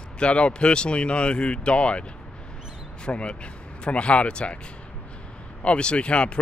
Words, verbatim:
that I personally know who died from it, from a heart attack. Obviously can't prove